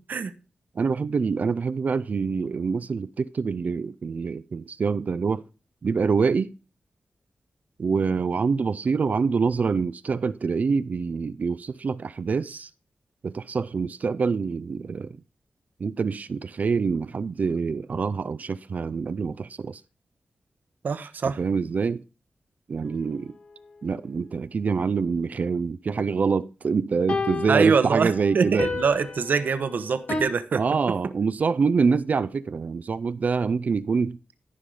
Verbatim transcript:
انا بحب ال... انا بحب بقى ال- الناس اللي بتكتب اللي في, ال... في السياق ده اللي هو بيبقى روائي و... وعنده بصيرة وعنده نظرة للمستقبل، تلاقيه بي... بيوصف لك أحداث بتحصل في المستقبل، آه، أنت مش متخيل إن حد قراها أو شافها من قبل ما تحصل أصلا. صح أنت صح. فاهم إزاي؟ يعني لا أنت أكيد يا معلم مخاوي في حاجة غلط، أنت أنت إزاي ايوه عرفت حاجة والله. زي كده؟ لا انت ازاي جايبها بالظبط كده؟ آه ومصطفى محمود من الناس دي على فكرة، يعني مصطفى محمود ده ممكن يكون